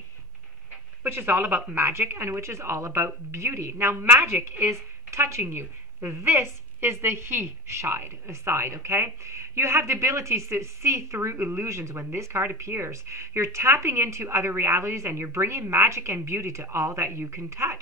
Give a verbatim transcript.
which is all about magic and which is all about beauty. Now, magic is touching you. This is the he side, side, okay? You have the ability to see through illusions when this card appears. You're tapping into other realities and you're bringing magic and beauty to all that you can touch.